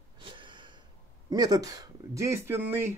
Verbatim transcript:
Метод действенный,